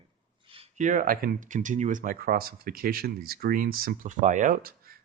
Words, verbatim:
Here I can continue with my cross simplification. These greens simplify out.